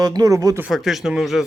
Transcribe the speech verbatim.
Одну роботу фактично ми вже